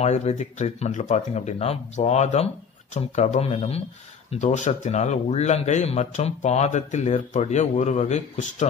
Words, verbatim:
ayurvedic ட்ரீட்மெண்ட்ல பாத்தீங்க அப்படின்னா வாதம் மற்றும் கபம் எனும் தோஷத்தினால் உள்ளங்கை மற்றும் பாதத்தில் ஏற்படிய ஒரு வகை குஷ்டம்